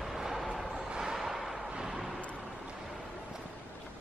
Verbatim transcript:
(no speech)